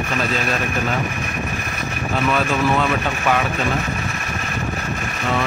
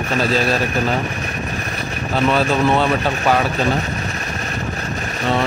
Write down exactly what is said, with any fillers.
जगह रे कना नोआ दो नोआ मिटन पहाड़ कना